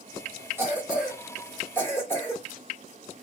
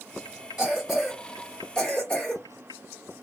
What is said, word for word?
(no speech)